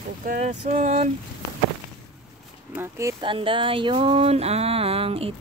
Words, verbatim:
Bukasan. Makita anda yun ang ito.